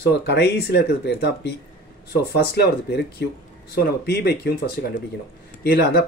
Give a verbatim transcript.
So கடைசியில் இருக்கிறது பேர் தான் P. ஸோ ஃபர்ஸ்ட்டில் வரது பேர் Q. ஸோ நம்ம P by Q ஃபர்ஸ்ட்டு கண்டுபிடிக்கணும். இதில் அந்த